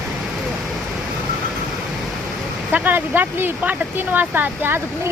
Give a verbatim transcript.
सकाळची घातली पाठ तीन वाजता ते आज